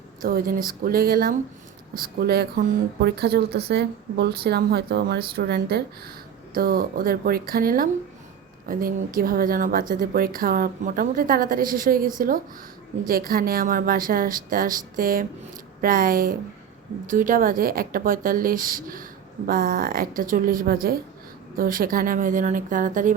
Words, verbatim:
তো ওই দিন স্কুলে গেলাম। স্কুলে এখন পরীক্ষা চলতেছে, বলছিলাম হয়তো আমার স্টুডেন্টদের, তো ওদের পরীক্ষা নিলাম। ওই দিন কীভাবে যেন বাচ্চাদের পরীক্ষা মোটামুটি তাড়াতাড়ি শেষ হয়ে গেছিলো, যেখানে আমার বাসায় আসতে আসতে প্রায় দুইটা বাজে, একটা পঁয়তাল্লিশ বা একটা চল্লিশ বাজে। তো সেখানে আমি ওই দিন অনেক তাড়াতাড়ি